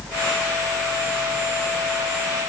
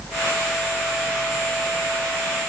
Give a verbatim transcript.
(no speech)